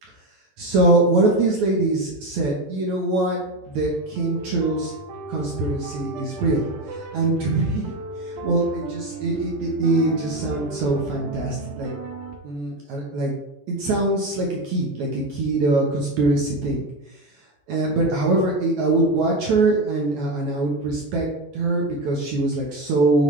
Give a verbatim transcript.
So one of these ladies said, you know what, the chemtrails conspiracy is real. And to me, well, it just it, it, it just sounds so fantastic. Like, mm, like it sounds like a key, like a key to a conspiracy thing. Uh, but however, I would watch her and uh, and I would respect her because she was like so